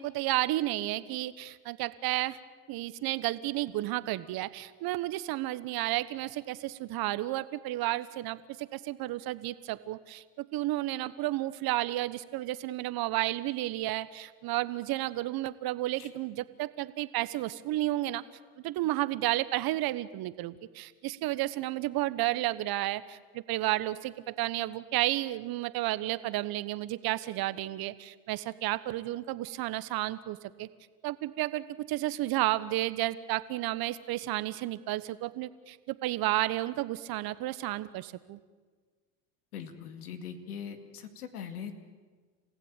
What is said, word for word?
वो तैयार ही नहीं है कि अ, क्या कहता है कि इसने गलती नहीं गुनाह कर दिया है। मैं मुझे समझ नहीं आ रहा है कि मैं उसे कैसे सुधारूँ और अपने परिवार से ना फिर से कैसे भरोसा जीत सकूँ? क्योंकि उन्होंने ना पूरा मुँह फुला लिया जिसकी वज़ह से ना मेरा मोबाइल भी ले लिया है। म और मुझे ना रूम में पूरा बोले कि तुम जब तक क्या कहते हैं पैसे वसूल नहीं होंगे ना, तब तक तुम महाविद्यालय पढ़ाई-वढ़ाई भी तुम नहीं करोगी। जिसकी वज़ह से ना मुझे बहुत डर लग रहा है अपने परिवार लोग से कि पता नहीं अब वो क्या ही मतलब अगले कदम लेंगे, मुझे क्या सज़ा देंगे। मैं ऐसा क्या करूँ जो उनका गुस्सा ना शांत हो सके? तो आप कृपया करके कुछ ऐसा सुझाव दें जैस ताकि ना मैं इस परेशानी से निकल सकूँ, अपने जो परिवार है उनका गुस्सा ना थोड़ा शांत कर सकूँ। बिल्कुल, जी देखिए, सबसे पहले